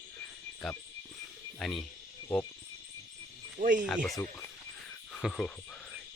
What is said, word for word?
กับอันนี้อบอากาสุ